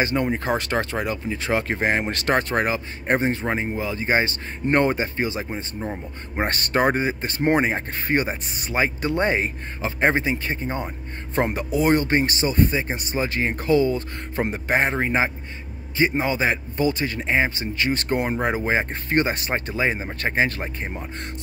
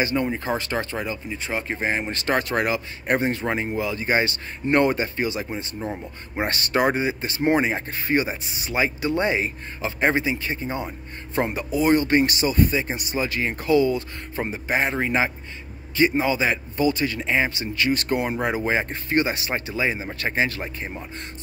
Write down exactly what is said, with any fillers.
You guys know when your car starts right up, when your truck, your van, when it starts right up, everything's running well. You guys know what that feels like when it's normal. When I started it this morning, I could feel that slight delay of everything kicking on. From the oil being so thick and sludgy and cold, from the battery not getting all that voltage and amps and juice going right away, I could feel that slight delay, and then my check engine light came on.